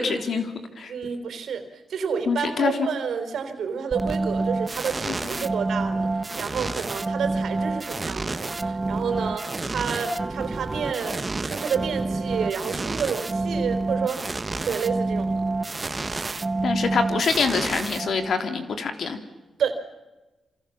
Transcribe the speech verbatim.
纸巾盒。嗯，不是，就是我一般会问，像是比如说它的规格，就是它的体积是多大的，然后可能它的材质是什么样的，然后呢，它插不插电，是这个电器，然后是这个容器，或者说对类似这种的。但是它不是电子产品，所以它肯定不插电。对。